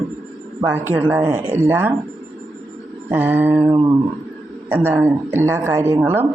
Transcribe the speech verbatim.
ബാക്കിയുള്ള എല്ലാ എന്താണ് എല്ലാ കാര്യങ്ങളും